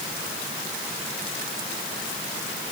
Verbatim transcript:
(no speech)